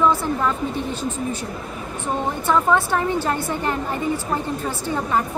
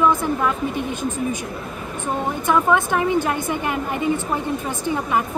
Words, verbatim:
loss and draft mitigation solution. So it's our first time in JISEC, and I think it's quite interesting, a platform